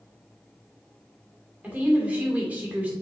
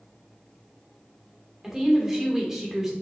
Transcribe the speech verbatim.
At the end of a few weeks she grew